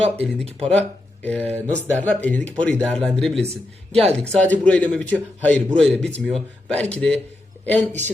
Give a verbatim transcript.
elindeki para e, nasıl derler? Elindeki parayı değerlendirebilesin. Geldik sadece burayla mı bitiyor? Hayır, burayla bitmiyor. Belki de en işin